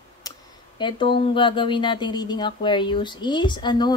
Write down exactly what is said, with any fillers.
Etong gagawin nating reading Aquarius is ano,